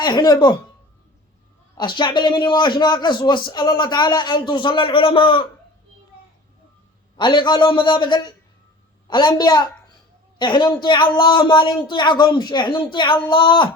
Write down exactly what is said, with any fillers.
احنبه الشعب اليمني ما هوش ناقص، واسأل الله تعالى أن توصل للعلماء اللي قالوا مذابة الأنبياء. احنا نطيع الله ما نطيعكمش، احنا نطيع الله